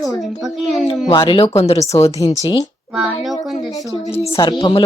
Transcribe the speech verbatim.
వారిలో కొందరు శోధించి సర్పముల